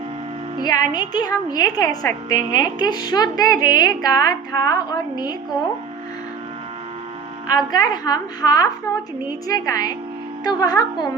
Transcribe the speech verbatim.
यानी कि हम ये कह सकते हैं कि शुद्ध रे गा धा और नी को अगर हम हाफ नोट नीचे गाएं तो वह कोमल